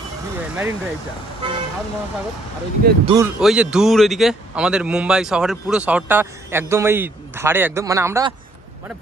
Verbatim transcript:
Marine ড্রাইভটা Bharat মহাসাগর। আর ওইদিকে দূর ওই যে দূর ওইদিকে আমাদের মুম্বাই শহরের পুরো শহরটা একদম এই ধারে একদম মানে আমরা